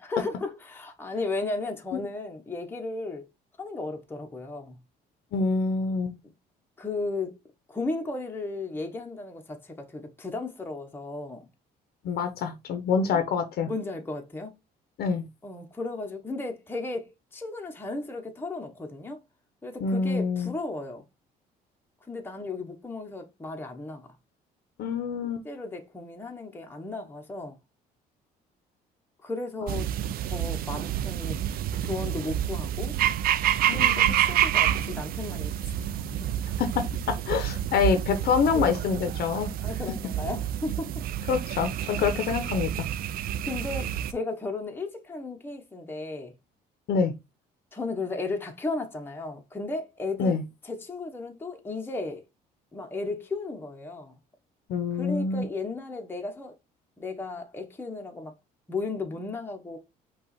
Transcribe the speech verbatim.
아니, 왜냐면 저는 얘기를 하는 게 어렵더라고요. 음, 그 고민거리를 얘기한다는 것 자체가 되게 부담스러워서. 맞아. 좀 뭔지 알 것 같아요. 뭔지 알 것 같아요? 네. 어, 그래가지고. 근데 되게 친구는 자연스럽게 털어놓거든요? 그래서 그게 음, 부러워요. 근데 나는 여기 목구멍에서 말이 안 나가. 음, 실제로 내 고민하는 게 안 나가서. 그래서 더 남편이 조언도 못 구하고 하는 게 친구가 없지, 남편만 있지. 에이, 베프 한 명만 있으면 되죠. 아, 그런 건가요? 그렇죠. 전 그렇게 생각합니다. 근데 제가 결혼을 일찍 한 케이스인데, 네, 저는 그래서 애를 다 키워놨잖아요. 근데 애들, 네. 제 친구들은 또 이제 막 애를 키우는 거예요. 그러니까 음, 옛날에 내가 서, 내가 애 키우느라고 막 모임도 못 나가고